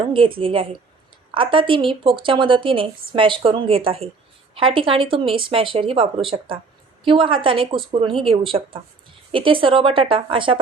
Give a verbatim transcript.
घेतलेली आहे। आता ती मी फोकच्या मदतीने स्मॅश करून घेत आहे। ह्या ठिकाणी तुम्ही स्मॅशरही वापरू शकता किंवा हाताने कुस्करूनही घेऊ शकता। इथे सर्व बटाटा अशा